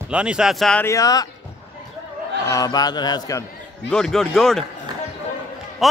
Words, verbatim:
Lanis Acharya. Oh, Badal has got good, good, good.